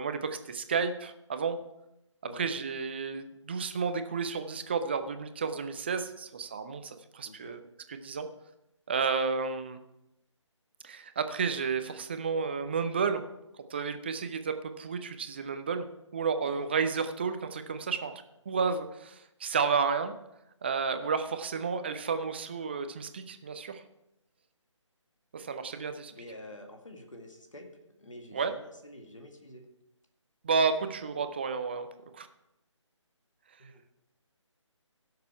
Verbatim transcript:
Moi à l'époque c'était Skype avant. Après j'ai doucement décollé sur Discord vers deux mille quinze deux mille seize. Ça remonte, ça fait presque, presque dix ans. Euh... Après j'ai forcément euh, Mumble. Quand tu avais le P C qui était un peu pourri, tu utilisais Mumble. Ou alors euh, Razer Talk, un truc comme ça, je crois un truc pourrave qui servait à rien. Euh, ou alors forcément El Famoso euh, TeamSpeak, bien sûr. Ça, ça marchait bien TeamSpeak. Mais euh, en fait, je connaissais Skype, mais j'ai ouais. jamais installé, j'ai jamais utilisé. Bah après tu rates rien, ouais, pour le coup.